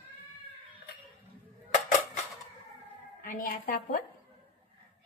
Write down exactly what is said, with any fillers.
आणि आता आपण